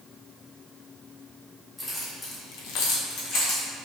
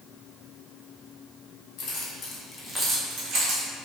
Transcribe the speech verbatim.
(no speech)